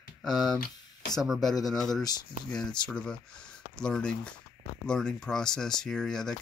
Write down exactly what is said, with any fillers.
Um, some are better than others. Again, it's sort of a learning learning process here. Yeah, that